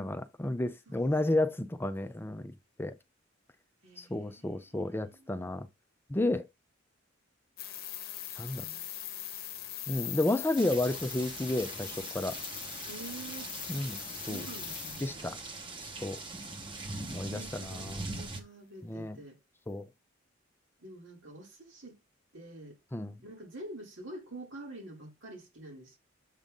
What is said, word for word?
だから、です。同じやつとかね、うん、言って。そうそうそう、やってたな。で、なんだうん。で、わさびは割と平気で、最初から。うん、そう。でした。そう。思い出したな。ね。そでもなんかお寿司って、う。うん。なんか全部すごい高カロリーのばっかり好きなんです